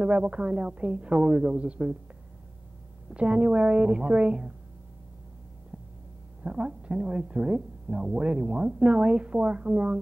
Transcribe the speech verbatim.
The Rebel Kind L P. How long ago was this made? January eighty-three. Is that right? January eighty-three? No, what, eighty-one? No, eighty-four. I'm wrong.